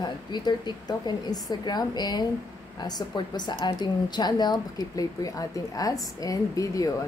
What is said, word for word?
uh, Twitter, TikTok, and Instagram. And uh, support po sa ating channel. Paki-play po yung ating ads and video.